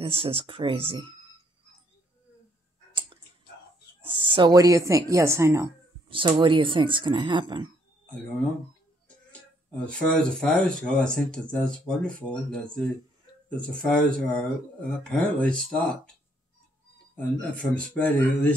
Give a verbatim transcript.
This is crazy. So what do you think? Yes, I know. So what do you think is going to happen? I don't know. As far as the fires go, I think that that's wonderful that the that the fires are apparently stopped and from spreading at least.